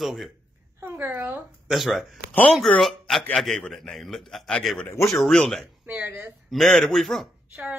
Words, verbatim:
over here? Homegirl. That's right. Homegirl, I, I gave her that name. I, I gave her that. What's your real name? Meredith. Meredith, where you from? Charlotte.